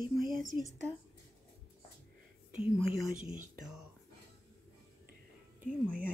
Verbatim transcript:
Ты моя звезда, ты моя звезда, ты моя